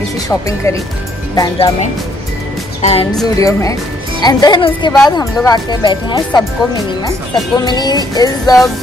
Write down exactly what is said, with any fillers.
से शॉपिंग करी बैंड्रा में एंड ज़ूडियो में एंड देन उसके बाद हम लोग आके बैठे हैं सबको मिनी में। सबको मिनी इज़ द